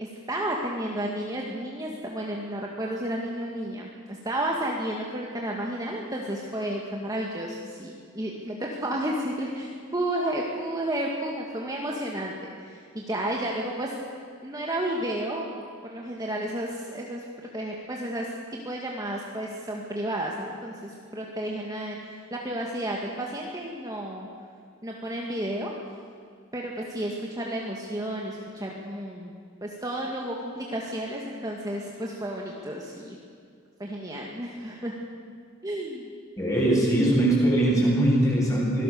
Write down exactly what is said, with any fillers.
Estaba teniendo al niño, el niño, está- bueno, no recuerdo si era niño o niña, estaba saliendo por el canal vaginal, entonces fue, fue maravilloso, sí. Y me tocaba decirle, puje, puje, puje, fue muy emocionante. Y ya, y ya luego, pues, no era video, por lo general esos, esos protege, pues esos tipos de llamadas, pues, son privadas, ¿no? Entonces protegen eh, la privacidad del paciente y no, no ponen video, pero pues sí escuchar la emoción, escuchar como, pues todo, no hubo complicaciones, entonces pues fue bonito, sí, fue genial. Eh, sí, es una experiencia muy interesante